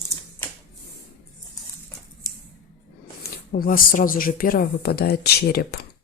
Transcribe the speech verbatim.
У вас сразу же первое выпадает череп.